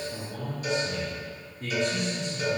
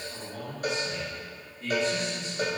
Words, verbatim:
for one listening. The existence of